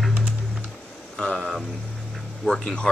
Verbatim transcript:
um, working hard